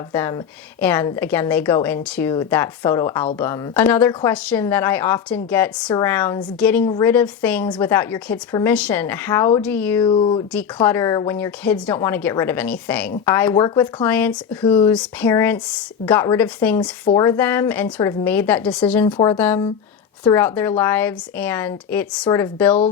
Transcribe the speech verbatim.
of them. And again, they go into that photo album. Another question that I often get surrounds getting rid of things without your kids' permission. How do you declutter when your kids don't want to get rid of anything? I work with clients whose parents got rid of things for them and sort of made that decision for them throughout their lives, and it sort of builds